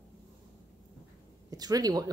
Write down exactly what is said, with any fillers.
It's really